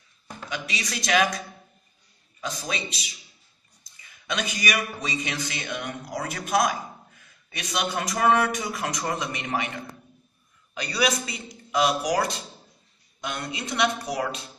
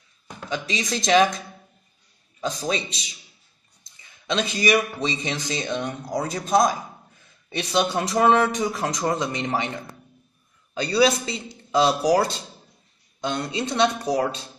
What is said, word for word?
a D C jack, a switch. And here we can see an Orange Pi. It's a controller to control the mini miner. A U S B uh, port, an Internet port,